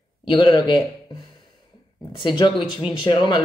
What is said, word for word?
Io credo che se Djokovic vince Roma